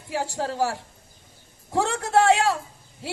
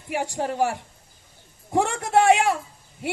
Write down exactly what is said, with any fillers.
ihtiyaçları var. Kuru gıdaya